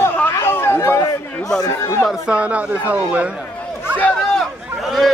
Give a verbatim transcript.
We about to, we about to, we about to sign out this hole, man. Shut up! Yeah.